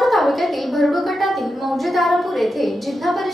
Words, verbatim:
तालुक्यातील भरडू गटातील मौजे दारापूर येथे जिल्हा परिषद